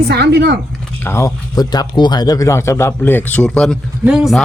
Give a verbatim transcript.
สามพี่น้องเอาเพิ่นจับกูให้ได้พี่น้องสำหรับเลขสูตรเพิ่นหนึ่ง